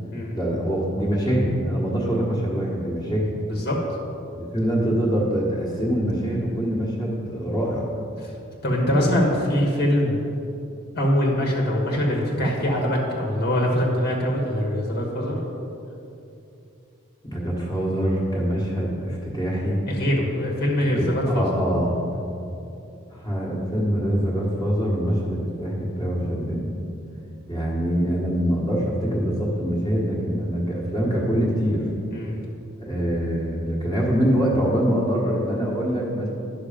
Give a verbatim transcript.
مم. ده هو دي مشاهد، انا ما اقدرش اقول لك مشهد واحد، دي مشاهد. بالظبط. الفيلم ده انت تقدر تقسمه لمشاهد وكل مشهد رائع. طب انت مثلا في فيلم اول مشهد او مشهد الافتتاح فيه عجبك او اللي هو لفت انتباهك قوي غير ذا جاد فازر؟ ذا جاد فازر كمشهد افتتاحي غيره فيلم غير ذا جاد فازر. اه اه فيلم غير ذا جاد فازر المشهد الافتتاحي بتاعه شدني. يعني انا ما اقدرش افتكر بالظبط المشاهد، لكن انا كافلام ككل كتير. آه لكن هياخد مني وقت عقبال ما اقدر ان انا اقول لك